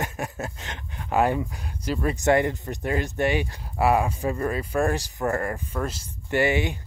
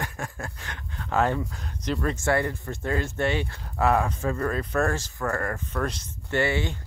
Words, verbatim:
I'm super excited for Thursday, uh, February first, for our first day